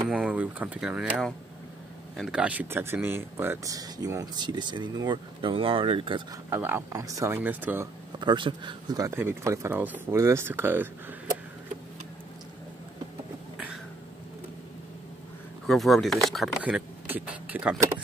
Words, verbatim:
Someone will come pick it up now, and the guy should text me, but you won't see this anymore, no longer, because I, I, I'm selling this to a, a person who's gonna pay me twenty-five dollars for this, because whoever this carpet cleaner can, can come pick this